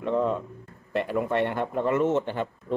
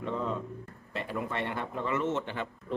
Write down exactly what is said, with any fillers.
แล้วก็แปะลงไปนะครับแล้วก็รูดนะครับรู